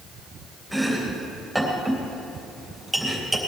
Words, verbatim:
(no speech)